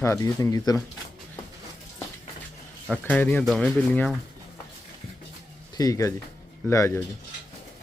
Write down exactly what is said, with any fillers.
ਖਾ ਦਈਏ ਚੰਗੀ ਤਰ੍ਹਾਂ। ਅੱਖਾਂ ਇਹਦੀਆਂ ਦੋਵੇਂ ਬਿੱਲੀਆਂ। ਠੀਕ ਹੈ ਜੀ, ਲੈ ਜਾਓ ਜੀ।